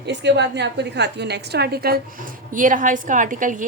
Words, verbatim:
इसके बाद मैं आपको दिखाती हूँ नेक्स्ट आर्टिकल। ये रहा इसका आर्टिकल, ये